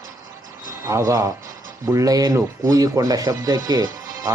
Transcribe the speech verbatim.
ಆಗ ಬುಳ್ಳಯ್ಯನು ಕೂಗಿಕೊಂಡ ಶಬ್ದಕ್ಕೆ ಆ